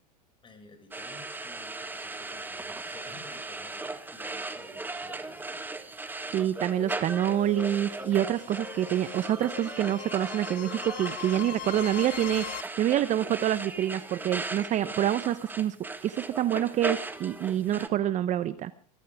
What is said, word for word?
Eh, mira, diciamo Sí, también los canolis y otras cosas que tenía, o sea, otras cosas que no se conocen aquí en México que, que ya ni recuerdo. Mi amiga tiene, mi amiga le tomó foto a las vitrinas porque no sabíamos, probamos unas cosas y nos dijo, eso está tan bueno que es y, y no recuerdo el nombre ahorita.